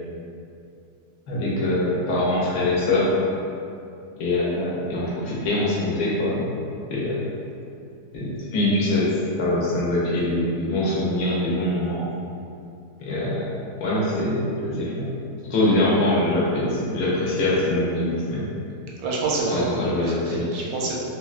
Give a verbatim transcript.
avec, heu, parents, frères et sœurs et heu et on profitait, on s'amusait quoi et heu et puis puis ça ça ça nous a créé des des bons souvenirs, des bons moments et heu, ouais non c'est c'est assez fou. Surtout les enfants, j'apprécie j'appréciais assez le monde de Disney, Bah, je pense que c'est quand quand je voyais ça à la télé. je pense c'est